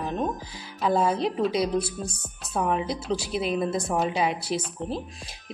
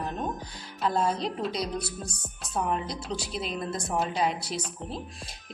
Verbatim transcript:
అలాగే two table spoons salt, రుచికి తగినంత సాల్ట్ యాడ్ చేసుకొని